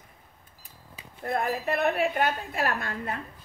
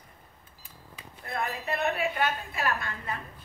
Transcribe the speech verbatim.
Pero a veces te lo retratan y te la mandan.